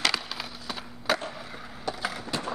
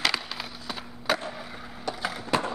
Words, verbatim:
(no speech)